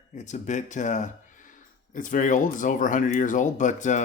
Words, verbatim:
It's a bit, uh, it's very old. It's over one hundred years old, but uh,